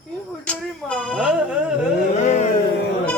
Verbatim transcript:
Ibu dari mana?